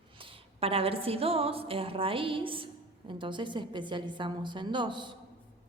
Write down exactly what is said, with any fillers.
Para ver si dos es raíz, entonces especializamos en dos.